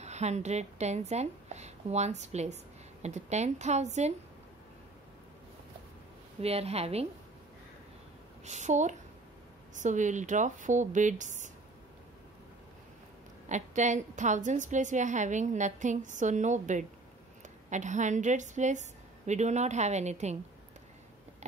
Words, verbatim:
hundred, tens and ones place. At the ten thousand we are having four, so we will draw four beads. At ten thousands place we are having nothing, so no bead. At hundreds place we do not have anything.